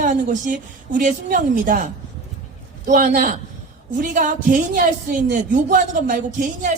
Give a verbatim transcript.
하는 것이 우리의 숙명입니다. 또 하나, 우리가 개인이 할 수 있는, 요구하는 것 말고 개인이 할